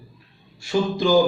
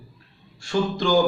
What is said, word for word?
সূত্র